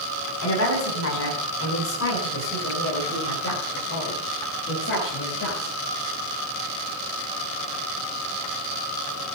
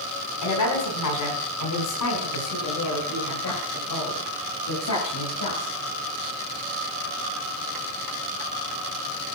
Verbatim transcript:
In a relative measure, and in spite of the single year which we have left to hold, the exception is just.